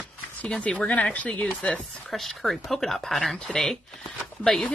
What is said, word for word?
So you can see we're going to actually use this crushed curry polka dot pattern today, but you can